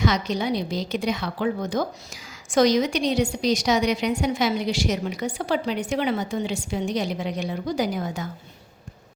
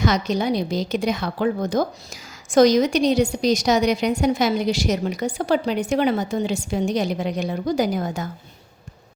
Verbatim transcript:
ಹಾಕಿಲ್ಲ, ನೀವು ಬೇಕಿದ್ದರೆ ಹಾಕ್ಕೊಳ್ಬೋದು. ಸೊ ಇವತ್ತಿನ ಈ ರೆಸಿಪಿ ಇಷ್ಟ ಆದರೆ ಫ್ರೆಂಡ್ಸ್ ಆ್ಯಂಡ್ ಫ್ಯಾಮಿಲಿಗೆ ಶೇರ್ ಮೂಲಕ ಸಪೋರ್ಟ್ ಮಾಡಿ. ಸಿಗೋಣ ಮತ್ತೊಂದು ರೆಸಿಪಿಯೊಂದಿಗೆ. ಅಲ್ಲಿವರೆಗೆ ಎಲ್ಲರಿಗೂ ಧನ್ಯವಾದ.